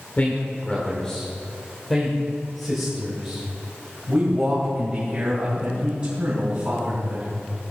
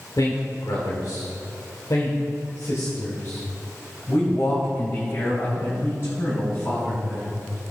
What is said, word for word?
Think, brothers, think, sisters, we walk in the era of an eternal fatherhood.